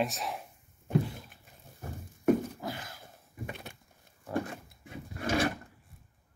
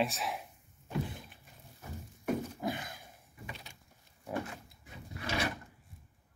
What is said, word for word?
Nice.